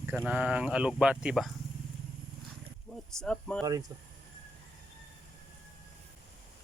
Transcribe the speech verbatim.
kanang alugbati ba. What's up mga karinso?